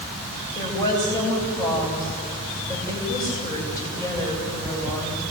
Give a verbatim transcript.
There was no applause, but they whispered together for a long time.